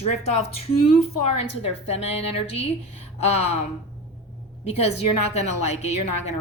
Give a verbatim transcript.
drift off too far into their feminine energy, um, because you're not going to like it. You're not going to